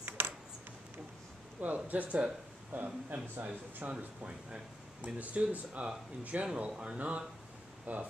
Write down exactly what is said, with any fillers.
Well, just to uh, emphasize Chandra's point, I, I mean, the students uh, in general are not uh,